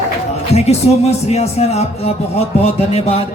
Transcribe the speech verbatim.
Thank you so much Riyaz sir, आपका बहुत बहुत धन्यवाद।